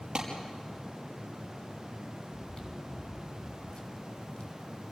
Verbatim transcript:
(no speech)